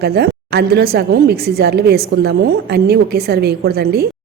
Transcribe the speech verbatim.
కదా, అందులో సగం మిక్సీ జార్లో వేసుకుందాము. అన్నీ ఒకేసారి వేయకూడదండి.